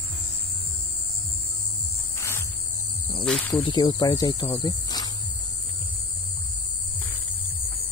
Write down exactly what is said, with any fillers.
একটু ওদিকে ওই পারে যাইতে হবে।